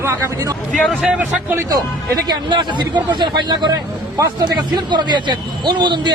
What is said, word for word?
আগামী দিন সিআরও সাহেবের স্বাক্ষরিত এটা কি আমরা সিটি কর্পোরেশন ফাইল না করে পাঁচটা থেকে সিলেক্ট করে দিয়েছেন অনুমোদন দিয়ে